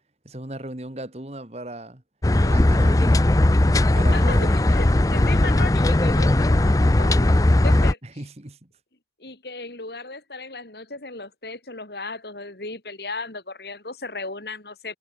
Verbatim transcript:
Esa es una reunión gatuna para... Y que en lugar de estar en las noches en los techos, los gatos así peleando, corriendo, se reúnan, no sé,